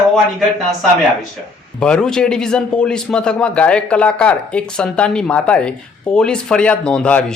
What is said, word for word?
હોવાની ઘટના સામે આવી છે. ભરૂચ એ ડિવિઝન પોલીસ મથકમાં ગાયક કલાકાર એક સંતાનની માતાએ પોલીસ ફરિયાદ નોંધાવી.